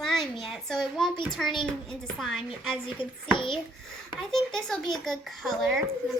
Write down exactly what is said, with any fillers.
slime yet, so it won't be turning into slime, as you can see. I think this will be a good color. I'm